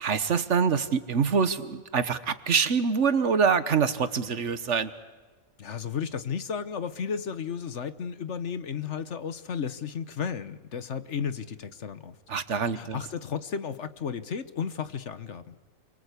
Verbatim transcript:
Heißt das dann, dass die Infos einfach abgeschrieben wurden oder kann das trotzdem seriös sein? Ja, so würde ich das nicht sagen, aber viele seriöse Seiten übernehmen Inhalte aus verlässlichen Quellen. Deshalb ähneln sich die Texte dann oft. Ach, daran liegt das. Achte trotzdem auf Aktualität und fachliche Angaben.